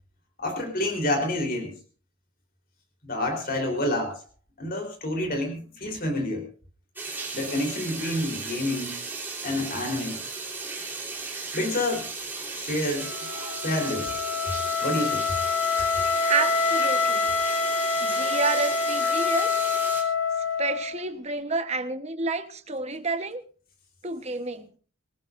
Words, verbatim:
After playing Japanese games, the art style overlaps and the storytelling feels familiar. The connection between gaming and anime brings a shared sadness. What do you think? Absolutely. JRPGs especially bring a anime like storytelling to gaming.